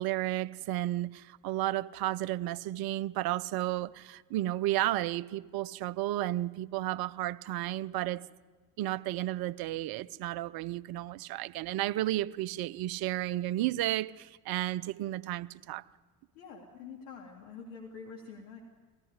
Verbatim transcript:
lyrics and a lot of positive messaging, but also, you know, reality. People struggle and people have a hard time, but it's, you know, at the end of the day, it's not over and you can always try again. And I really appreciate you sharing your music and taking the time to talk. Yeah, anytime. I hope you have a great rest of your night.